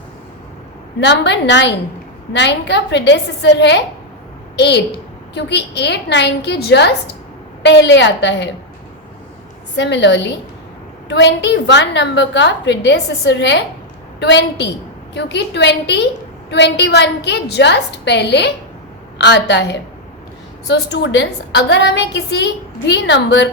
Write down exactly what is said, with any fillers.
Number nine, nine का प्रेडेसेसर है eight, क्योंकि एट नाइन के जस्ट पहले आता है। सिमिलरली ट्वेंटी वन नंबर का प्रेडेसेसर है ट्वेंटी, क्योंकि ट्वेंटी ट्वेंटी वन के जस्ट पहले आता है। सो so स्टूडेंट्स, अगर हमें किसी भी नंबर